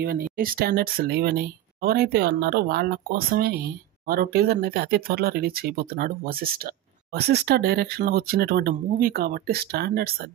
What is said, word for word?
లేవని, స్టాండర్డ్స్ లేవని ఎవరైతే ఉన్నారో వాళ్ళ కోసమే మరో టీజర్ని అయితే అతి త్వరలో రిలీజ్ చేయబోతున్నాడు వశిష్ఠ. వశిష్ఠ డైరెక్షన్లో వచ్చినటువంటి మూవీ కాబట్టి స్టాండర్డ్స్